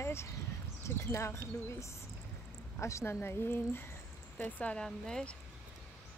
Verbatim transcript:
Չքնաղ լույս, աշնանային տեսարաններ,